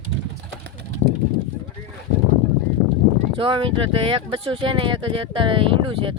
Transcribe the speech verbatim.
જો મિત્રો તો એક બચ્ચું છે ને એક જ અત્યારે ઈંડું છે.